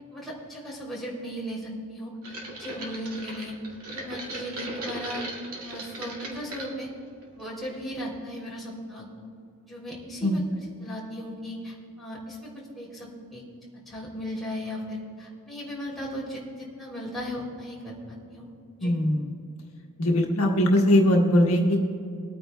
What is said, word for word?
मतलब अच्छा खासा बजट नहीं ले सकती हूँ अच्छे भोजन के लिए। तो मान के चलिए कि बारह अ, सौ पंद्रह सौ रुपए बजट ही रहता है मेरा सप्ताह का, जो मैं इसी में हुँ, खर्च चलाती हूँ कि अ, इसमें कुछ देख सकूँ कि कुछ अच्छा मिल जाए या फिर नहीं भी मिलता तो जित जितना मिलता है उतना ही कर पाती हूँ। जी। हुँ। जी, बिल्कुल, आप बिल्कुल सही बात बोल रही हैं कि